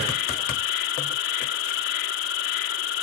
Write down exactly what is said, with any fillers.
(no speech)